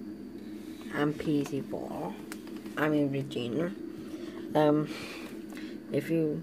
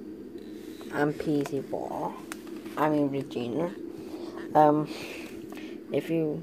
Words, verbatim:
I'm P C four. I'm a beginner. Um, if you